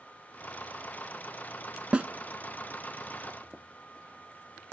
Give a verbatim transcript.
(no speech)